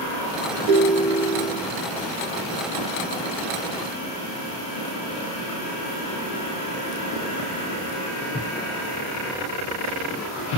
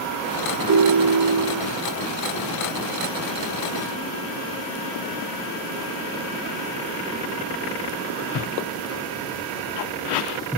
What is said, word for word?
(no speech)